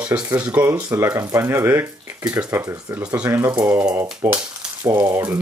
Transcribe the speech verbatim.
Es tres goals de la campaña de Kickstarter. Lo está enseñando por, por, por